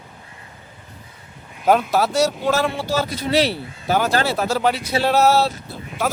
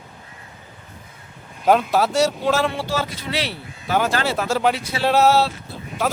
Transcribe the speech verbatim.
কারণ তাদের পড়ার মতো আর কিছু নেই। তারা জানে তাদের বাড়ির ছেলেরা